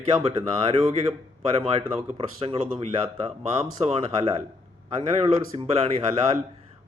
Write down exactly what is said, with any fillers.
കഴിക്കാൻ പറ്റുന്ന ആരോഗ്യപരമായിട്ട് നമുക്ക് പ്രശ്നങ്ങളൊന്നും ഇല്ലാത്ത മാംസമാണ് ഹലാൽ. അങ്ങനെയുള്ള ഒരു സിമ്പലാണ് ഈ ഹലാൽ